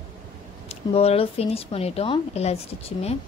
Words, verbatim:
நம்ம ஓரளவு ஃபினிஷ் பண்ணிட்டோம் எல்லா ஸ்டிச்சுமே.